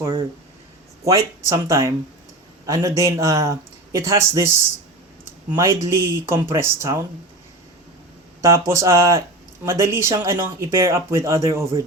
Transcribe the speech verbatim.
for quite some time, ano din, uh, it has this mildly compressed sound. Tapos, uh, madali siyang ano, i-pair up with other overdubs.